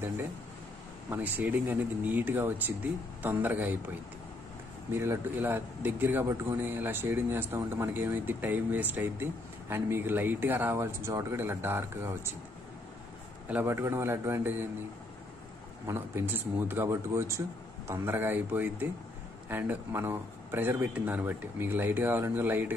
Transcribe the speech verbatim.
అంటే మనకి షేడింగ్ అనేది నీట్గా వచ్చింది, తొందరగా అయిపోయింది. మీరు ఇలా ఇలా దగ్గరగా పట్టుకొని ఇలా షేడింగ్ చేస్తూ ఉంటే మనకి ఏమైంది, టైం వేస్ట్ అయింది. అండ్ మీకు లైట్గా రావాల్సిన చోట కూడా ఇలా డార్క్గా వచ్చింది. ఇలా పట్టుకోవడం వల్ల అడ్వాంటేజ్ ఏంది, మనం పెన్సిల్ స్మూత్గా పట్టుకోవచ్చు, తొందరగా అయిపోయిద్ది. అండ్ మనం ప్రెషర్ పెట్టిన దాన్ని బట్టి మీకు లైట్ కావాలంటే లైట్